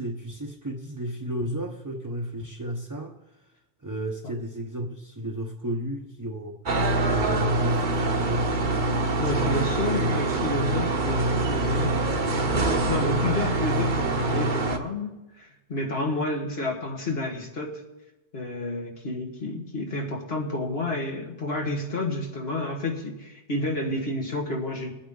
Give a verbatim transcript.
Et tu sais ce que disent les philosophes qui ont réfléchi à ça? euh, Est-ce qu'il y a des exemples de philosophes connus qui ont... Mais par exemple, moi, c'est la pensée d'Aristote euh, qui, qui, qui est importante pour moi. Et pour Aristote, justement, en fait, il, il donne la définition que moi j'ai